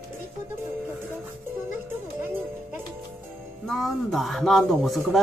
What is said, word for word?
売り子とか客でそんな人が何人かいたけど。なんだ、何度もそこば